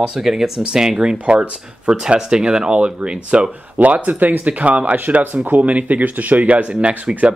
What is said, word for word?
Also going to get some sand green parts for testing, and then olive green. So lots of things to come. I should have some cool minifigures to show you guys in next week's episode.